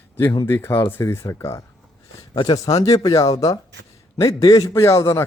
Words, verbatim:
ਜੇ ਹੁੰਦੀ ਖਾਲਸੇ ਦੀ ਸਰਕਾਰ। ਅੱਛਾ, ਸਾਂਝੇ ਪੰਜਾਬ ਦਾ ਨਹੀਂ, ਦੇਸ਼ ਪੰਜਾਬ ਦਾ ਨਾ